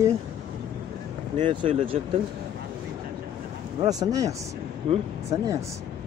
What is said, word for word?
Ne söyleyecektin? Burası ne yaksın? Hı? Sen ne yaksın?